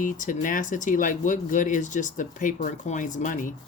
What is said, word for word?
tenacity. Like, what good is just the paper and coins money?